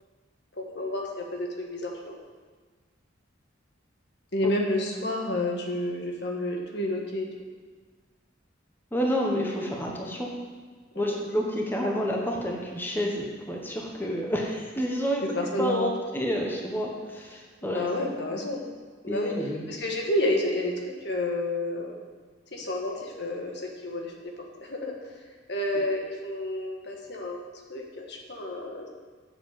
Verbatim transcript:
pour voir s'il y a pas des trucs bizarres, tu vois? Et même le soir, heu, je je ferme le tous les loquets et tout. Ouais, non, mais il faut faire attention. Moi, j'ai bloqué carrément la porte avec une chaise pour être sûre que les gens ils Que osent personne pas ne rentre. rentrer, heu, chez moi dans la Bah ouais, tu as raison. Bah oui. et Parce que j'ai vu, il y a il y a des trucs, heu, tu sais, ils sont inventifs, heu, ceux qui ouvrent les les portes. Heu, ils font passer un truc, je sais pas, un